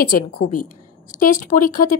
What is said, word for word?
পেয়েছেন খুবই। টেস্ট পরীক্ষাতে